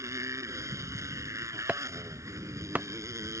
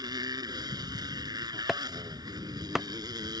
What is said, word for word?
(no speech)